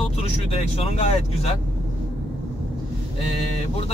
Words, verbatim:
Oturuşu, direksiyonun gayet güzel. Ee, burada